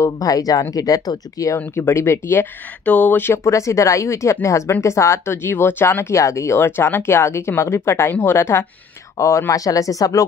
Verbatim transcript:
भाईजान की डेथ हो चुकी है, उनकी बड़ी बेटी है, तो वो शेखपुरा से इधर आई हुई थी अपने हस्बैंड के साथ। तो जी वो अचानक ही आ गई और अचानक ही आ गई कि मगरिब का टाइम हो रहा था और माशाल्लाह से सब लोग